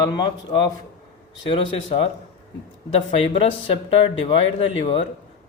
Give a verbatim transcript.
Hallmarks of cirrhosis are: the fibrous septa divide the liver